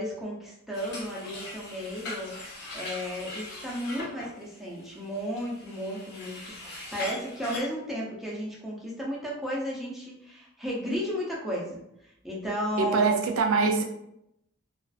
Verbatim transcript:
conquistando ali o seu meio, é, isso está muito mais crescente, muito, muito, muito. Parece que ao mesmo tempo que a gente conquista muita coisa, a gente regride muita coisa. E Então, parece que tá mais